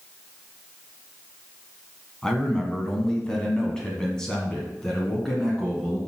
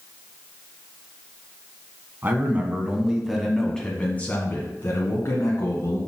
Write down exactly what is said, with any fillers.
I remembered only that a note had been sounded that awoke an echo